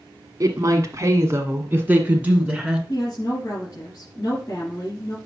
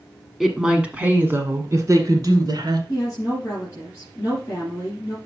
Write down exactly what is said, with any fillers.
It might pay, though, if they could do that. He has no relatives, no family, no